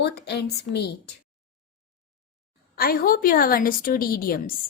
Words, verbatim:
both ends meet. I hope you have understood idioms.